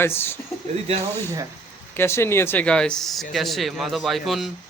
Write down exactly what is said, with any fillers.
कैसे নিয়েছে গাইস, ক্যাশে মাধব আইফোন